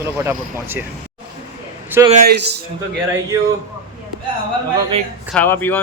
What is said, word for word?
ચલો ફટાફટ પહોંચીએ. સો ગાઈસ હું તો ઘેર આવી ગયો. હવે કંઈક ખાવા પીવા